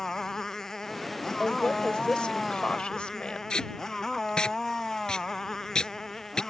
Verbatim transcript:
Oh, what was this incautious man?